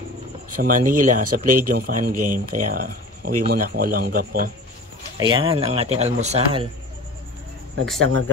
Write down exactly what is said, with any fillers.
sa Manila sa Palladium Fan Game, kaya uwi muna akong Olongapo. Ayan ang ating almusal. Nagsangag